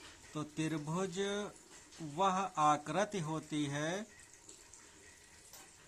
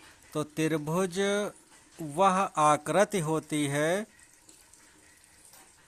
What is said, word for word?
तो त्रिभुज वह आकृति होती है